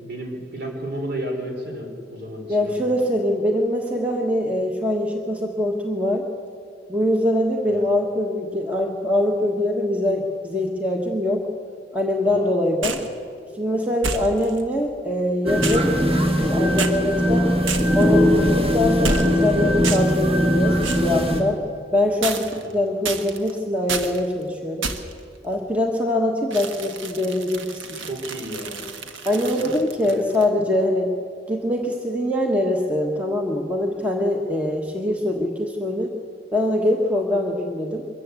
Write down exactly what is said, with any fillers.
Benim plan kurmama da yardım etsene o zaman Ya için. şöyle söyleyeyim, benim mesela hani e, şu an yeşil pasaportum var. Bu yüzden hani benim Avrupa ülke, Avrupa Avrupa ülkelerine vize, vize ihtiyacım yok. Annemden dolayı da. Şimdi mesela biz annemle e, yazın, annem öğretmen, onun çocuklar planlarını takip ediyoruz bir hafta. Ben şu an bütün plan programın hepsini ayarlamaya çalışıyorum. Az planı sana anlatayım, belki de siz beğenebilirsin. Çok iyi ya. Anneme dedim ki sadece hani gitmek istediğin yer neresi dedim, tamam mı? Bana bir tane e, şehir söyle, ülke söyle. Ben ona gelip program yapayım dedim.